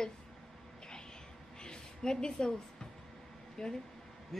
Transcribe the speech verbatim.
Try it. Might be sauce. You want it?